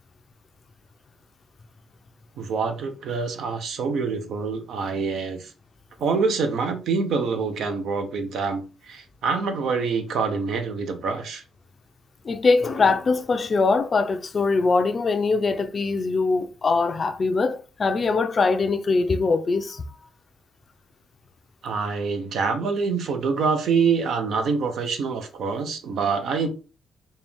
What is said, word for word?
Watercolors are so beautiful. I have always admired people who can work with them. I'm not very coordinated with a brush. It takes practice for sure, but it's so rewarding when you get a piece you are happy with. Have you ever tried any creative hobbies? I dabble in photography, uh, nothing professional, of course, but I